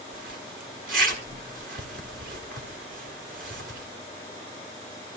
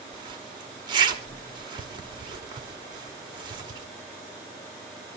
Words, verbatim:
(no speech)